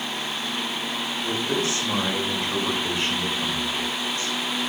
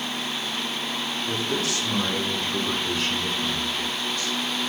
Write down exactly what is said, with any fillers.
With this my interpretation of the